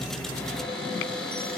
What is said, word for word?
(no speech)